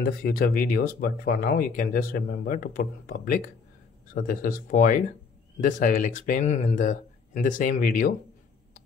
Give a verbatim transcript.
in the future videos, but for now you can just remember to put public. So this is void. This I will explain in the in the same video.